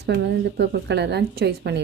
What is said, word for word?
இப்போ வந்து இந்த பர்பிள் கலர் தான் சாய்ஸ் பண்ணியிருக்கேன்.